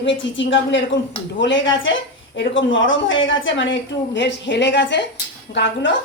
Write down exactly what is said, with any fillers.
এবার চিচিঙ্গাগুলো এরকম ঢলে গেছে, এরকম নরম হয়ে গেছে, মানে একটু বেশ হেলে গেছে গাগুলো।